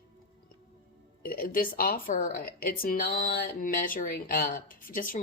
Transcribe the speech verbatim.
this offer, it's not measuring up just from